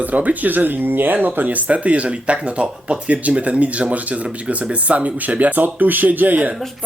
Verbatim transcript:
zrobić? Jeżeli nie, no to niestety, jeżeli tak, no to potwierdzimy ten mit, że możecie zrobić go sobie sami u siebie. Co tu się dzieje?